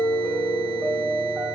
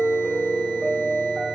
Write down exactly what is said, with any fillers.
(no speech)